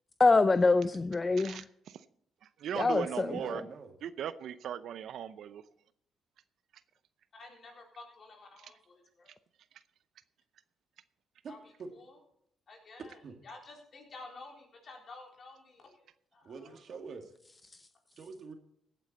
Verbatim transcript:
Oh, my nose is ready. You don't that do it no so more. Fun. You definitely charge one of your homeboys. I never fucked one of my homeboys, bro. Y'all be cool? Again, y'all just think y'all know me, but y'all don't know me. Well, just show us. Show us the.